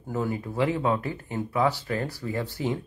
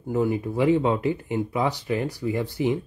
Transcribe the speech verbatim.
no need to worry about it. In past trends we have seen